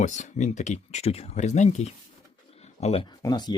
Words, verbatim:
Ось, він такий чуть-чуть грязненький, але у нас є